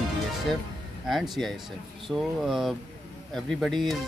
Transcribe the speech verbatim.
B S F and C I S F. So uh, everybody is